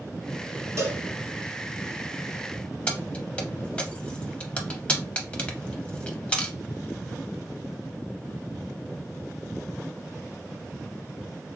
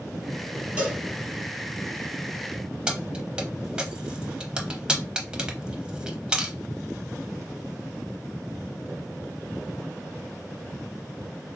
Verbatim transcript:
(no speech)